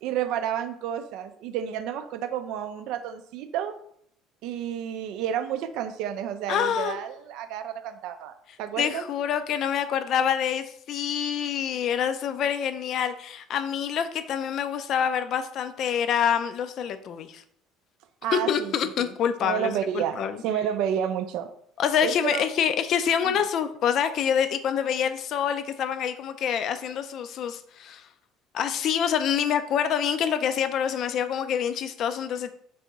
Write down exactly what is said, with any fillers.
y reparaban cosas. Y tenían de mascota como a un ratoncito y, y eran muchas canciones, o sea, ¡ah! Literal, a cada rato cantaba. ¿Te acuerdas? Te juro que no me acordaba de sí, era súper genial. A mí los que también me gustaba ver bastante eran los Teletubbies. Ah, sí, sí, sí. Culpable, sí me los veía, culpable. Sí me los veía mucho. O sea, es que, es que, es que hacían unas sus cosas que yo, de, y cuando veía el sol y que estaban ahí como que haciendo sus, sus, así, o sea, ni me acuerdo bien qué es lo que hacía, pero se me hacía como que bien chistoso, entonces